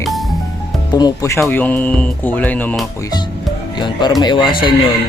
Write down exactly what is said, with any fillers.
pumupusyaw yung kulay ng mga quiz. Yan, para maiwasan yun,